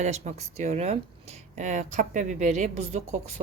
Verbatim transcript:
paylaşmak istiyorum. E, kapya biberi, buzlu kokusu